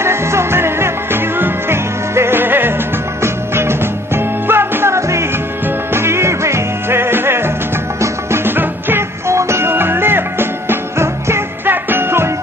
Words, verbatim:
So many lips you tasted, but none of these erased. The kiss on your lips, the kiss that told